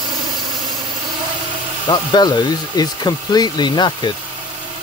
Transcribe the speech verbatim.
That bellows is completely knackered.